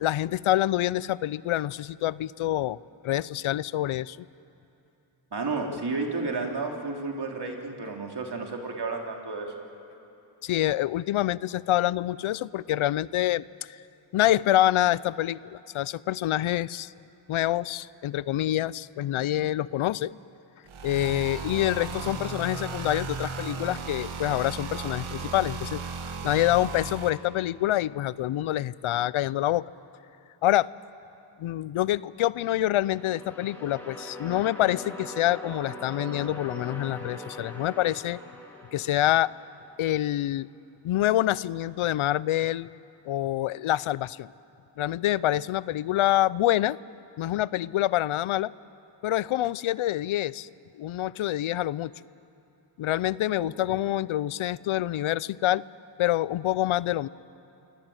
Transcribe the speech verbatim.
la gente está hablando bien de esa película, no sé si tú has visto redes sociales sobre eso. Mano, sí he visto que le han dado full, full buen rating, pero no sé, o sea, no sé por qué hablan tanto de eso. Sí, eh, últimamente se está hablando mucho de eso porque realmente nadie esperaba nada de esta película. O sea, esos personajes nuevos, entre comillas, pues nadie los conoce. Eh, y el resto son personajes secundarios de otras películas que pues ahora son personajes principales. Entonces nadie daba un peso por esta película y pues a todo el mundo les está callando la boca. Ahora, yo ¿qué, qué opino yo realmente de esta película? Pues no me parece que sea como la están vendiendo, por lo menos en las redes sociales. No me parece que sea el nuevo nacimiento de Marvel o la salvación. Realmente me parece una película buena, no es una película para nada mala, pero es como un siete de diez, un ocho de diez a lo mucho. Realmente me gusta cómo introduce esto del universo y tal, pero un poco más de lo mismo.